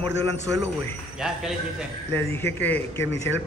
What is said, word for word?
Mordió el anzuelo, güey. ¿Ya? ¿Qué le dijiste? Le dije que, que me hiciera el